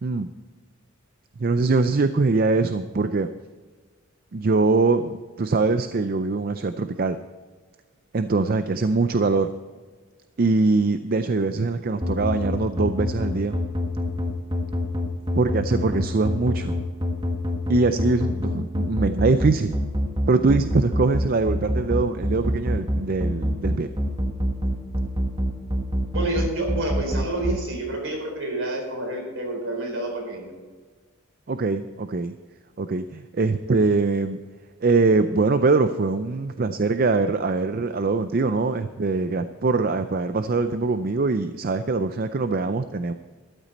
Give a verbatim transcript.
Mm, Yo no sé, yo no sé si yo escogería eso, porque yo, tú sabes que yo vivo en una ciudad tropical, entonces aquí hace mucho calor. Y de hecho hay veces en las que nos toca bañarnos dos veces al día, porque hace, porque sudas mucho. Y así que me queda difícil. Pero tú dices, tú escoges la de golpearte el dedo, el dedo pequeño del, del, del pie. Bueno, yo, yo, bueno, pensándolo bien, sí, yo creo que yo preferiría de coger el- de golpearme el dedo pequeño. Ok, ok, ok. Este, eh, bueno, Pedro, fue un placer que haber, haber hablado contigo, ¿no? Este, gracias por, por haber pasado el tiempo conmigo y sabes que la próxima vez que nos veamos tenemos